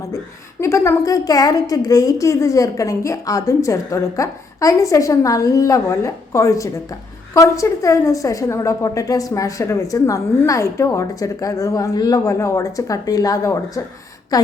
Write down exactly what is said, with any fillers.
മതി. ഇനിയിപ്പം നമുക്ക് ക്യാരറ്റ് ഗ്രേറ്റ് ചെയ്ത് ചേർക്കണമെങ്കിൽ അതും ചേർത്ത് കൊടുക്കുക. അതിന് ശേഷം നല്ലപോലെ കുഴച്ചെടുക്കുക. കുഴച്ചെടുത്തതിന് ശേഷം നമ്മുടെ പൊട്ടറ്റോ സ്മാഷർ വെച്ച് നന്നായിട്ട് ഉടച്ചെടുക്കുക. അത് നല്ലപോലെ ഉടച്ച് കട്ടിയില്ലാതെ ഉടച്ച്